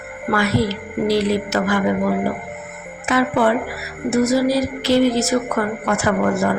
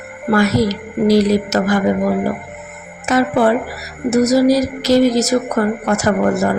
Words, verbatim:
মাহি নির্লিপ্তভাবে বলল। তারপর দুজনের কেউই কিছুক্ষণ কথা বলল